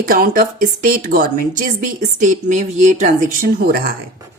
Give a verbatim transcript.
Account of state government, जिस भी state में ये ट्रांजैक्शन हो रहा है।